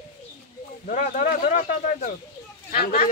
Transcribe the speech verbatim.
ধরো ধরো ধরো তাড়াতাড়ি ধরো।